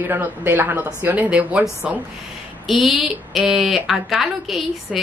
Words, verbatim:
de las anotaciones de Wolfson. Y eh, acá lo que hice